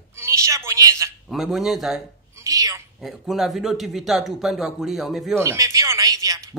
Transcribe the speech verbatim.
Nishabonyeza. Umebonyeza eh? Ndio. Eh, kuna vidoti vitatu upande wa kulia, umeviona? Nimeviona hivi hapa.